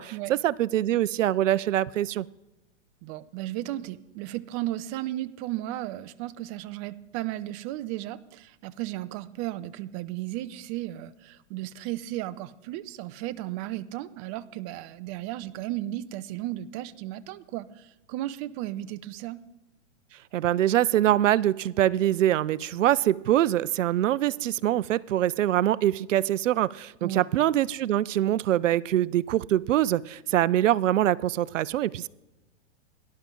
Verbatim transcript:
Ça, Ouais. ça peut t'aider aussi à relâcher la pression. Bon, bah, je vais tenter. Le fait de prendre cinq minutes pour moi, heu, je pense que ça changerait pas mal de choses déjà. Après, j'ai encore peur de culpabiliser, tu sais, heu, ou de stresser encore plus, en fait, en m'arrêtant, alors que, bah, derrière, j'ai quand même une liste assez longue de tâches qui m'attendent, quoi. Comment je fais pour éviter tout ça? Eh ben déjà, c'est normal de culpabiliser, hein, mais tu vois, ces pauses, c'est un investissement en fait pour rester vraiment efficace et serein. Donc il y a Ouais. plein d'études hein, qui montrent bah, que des courtes pauses, ça améliore vraiment la concentration et puis